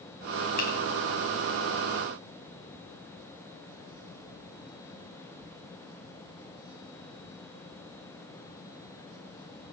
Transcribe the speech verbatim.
(no speech)